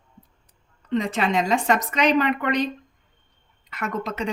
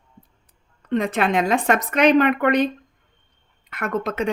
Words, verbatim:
ಚಾನೆಲ್ನ ಸಬ್ಸ್ಕ್ರೈಬ್ ಮಾಡ್ಕೊಳ್ಳಿ ಹಾಗೂ ಪಕ್ಕದ